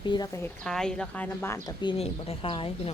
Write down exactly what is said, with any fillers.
ปีเราก็เฮ็ดขายเราขายน้ำบ้านแต่ปีนี้บ่ได้ขายพี่น้อง